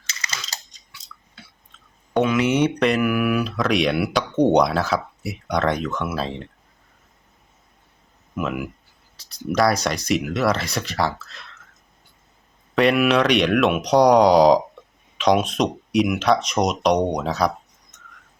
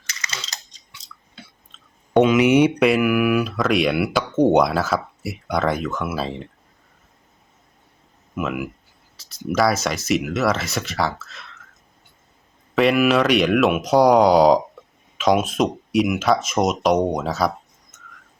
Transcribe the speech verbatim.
องค์นี้เป็นเหรียญตะกั่วนะครับเอ๊ะอะไรอยู่ข้างในเนี่ยเหมือนได้สายสิญจน์หรืออะไรสักอย่างเป็นเหรียญหลวงพ่อทองสุขอินทโชโตนะครับ